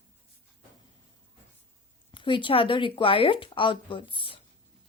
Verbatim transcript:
Which are the required outputs?